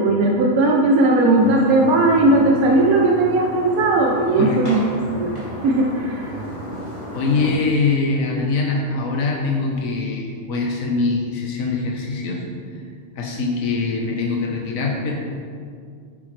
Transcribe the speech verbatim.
Y después todos empiezan a preguntarte, ay, ¿no te salió lo que tenías pensado? Y eso no. Oye, Adriana, ahora tengo que, voy a hacer mi sesión de ejercicio, así que me tengo que retirar, pero